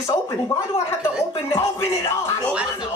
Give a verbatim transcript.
Just open it. Well, why do I have okay. to open it? Open it up! I don't want to.